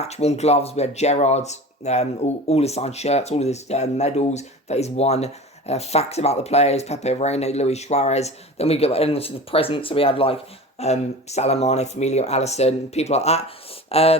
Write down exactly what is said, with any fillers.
match-worn gloves. We had Gerrard's, um, all, all his signed shirts, all of his uh, medals that he's won. Uh, facts about the players, Pepe Reina, Luis Suarez. Then we got into the presents, so we had like um, Salah Mane, Emilio Alisson, people like that. Uh,